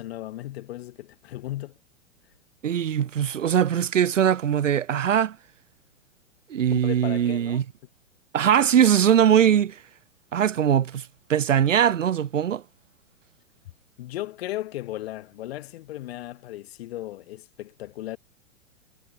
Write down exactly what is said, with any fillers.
nuevamente, por eso es que te pregunto. Y pues, o sea, pero es que suena como de, ajá, Como de para qué, y... ¿no? Ajá, sí, o sea, suena muy... Ajá, es como, pues, pestañear, ¿no? Supongo. Yo creo que volar, volar siempre me ha parecido espectacular.